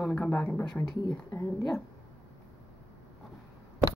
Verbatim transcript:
I'm gonna come back and brush my teeth, and yeah.